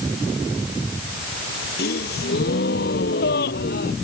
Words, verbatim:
(no speech)